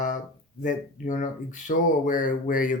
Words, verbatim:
uh, that you know show where where you